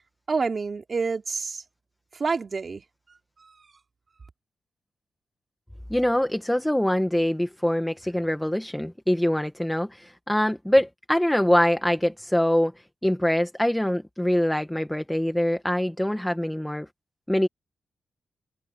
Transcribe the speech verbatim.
Oh, I mean, it's Flag Day. You know, it's also one day before Mexican Revolution, if you wanted to know. Um, but I don't know why I get so impressed. I don't really like my birthday either. I don't have many more many